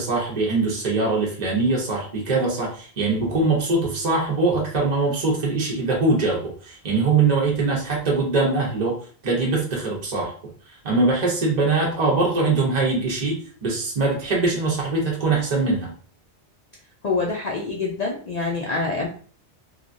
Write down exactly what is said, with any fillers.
صاحبي عنده السيارة الفلانية، صاحبي كذا، صاحبي يعني بكون مبسوط في صاحبه أكثر ما مبسوط في الإشي إذا هو جابه. يعني هو من نوعية الناس حتى قدام أهله تلاقيه بيفتخر بصاحبه. أما بحس البنات آه برضو عندهم هاي الإشي، بس ما بتحبش إنه صاحبتها تكون أحسن منها. هو ده حقيقي جدا، يعني